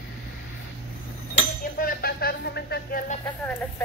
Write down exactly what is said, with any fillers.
Tiempo de pasar un momento aquí a la casa de la espera.